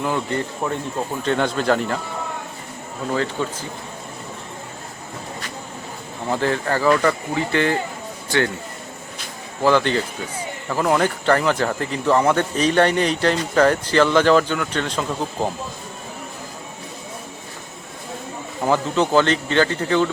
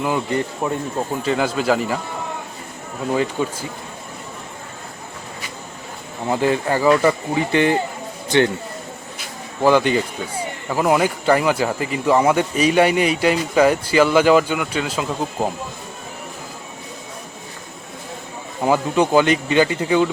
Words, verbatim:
কোনো গেট করেনি, কখন ট্রেন আসবে জানি না, এখন ওয়েট করছি। আমাদের এগারোটা কুড়িতে ট্রেন পদাতিক এক্সপ্রেস, এখনও অনেক টাইম আছে হাতে, কিন্তু আমাদের এই লাইনে এই টাইমটায় শিয়ালদা যাওয়ার জন্য ট্রেনের সংখ্যা খুব কম। আমার দুটো কলিগ বিরাটি থেকে উঠবে,